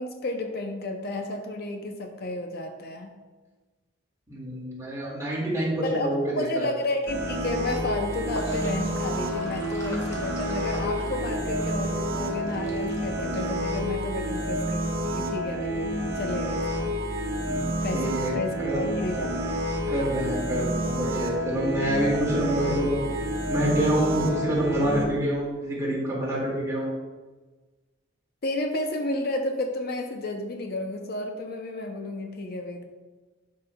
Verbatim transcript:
उस पे डिपेंड करता है, ऐसा थोड़ी है कि सबका ही हो जाता है। हम्म, मैंने नाइन्टी नाइन पर परसेंट लोगों अब के मुझे देखा है। लग रहा है कि ठीक है, मैं फालतू का आप पे रेंट खा रही थी, मैं तो इससे बेटर अगर आपको बात करके और कुछ दोगे ना अरेंज करके करोगे, तो मैं तो वेडिंग ड्रेस कर दूंगी कि ठीक है वेडिंग चलेगा इसका, पैसे ठीक तो है, ड्रेस के कर पड़ ही जाएंगे। कर देना कर देना, बढ़िया है। चलो मैं अभी खुश रहूंगा कि चलो मैं गया हूँ तो किसी का तो भला करके गया हूँ, किसी गरीब का भला करके गया हूँ। तेरे पैसे मिल रहे हैं तो फिर तो मैं ऐसे जज भी नहीं करूंगी, सौ रुपए में भी मैं बोलूंगी ठीक है भाई।